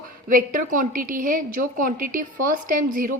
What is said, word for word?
vector quantity है जो quantity first time zero